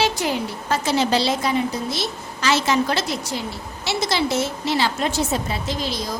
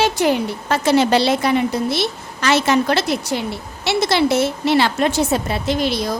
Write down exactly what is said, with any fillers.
Like చేయండి, పక్కనే bell icon ఉంటుంది, ఆ ఐకాన్ కూడా క్లిక్ చేయండి. ఎందుకంటే నేను అప్లోడ్ చేసే ప్రతి వీడియో